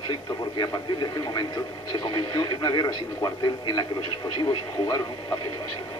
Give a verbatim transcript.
conflicto porque a partir de aquel momento se convirtió en una guerra sin cuartel en la que los explosivos jugaron un papel básico.